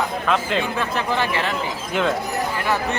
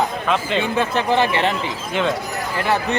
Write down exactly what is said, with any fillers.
half টেম তিন বছর করা গ্যারান্টি জি ভাই এটা দুই